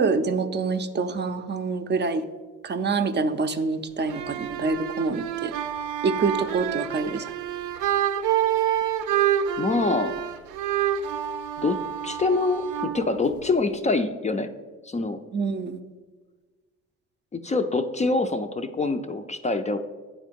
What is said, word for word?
地元の人半々ぐらいかなみたいな場所に行きたいのかでもだいぶ好みって行くところって分かれるじゃん。まあどっちでもてかどっちも行きたいよね。その、うん、一応どっち要素も取り込んでおきたいで